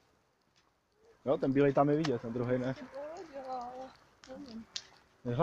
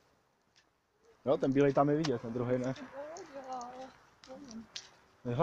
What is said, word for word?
Jo, ten bílej tam je vidět, ten druhý ne.